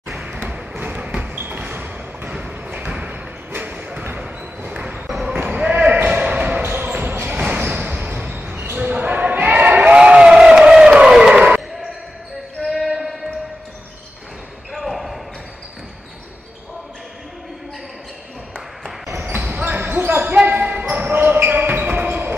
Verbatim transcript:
Buka,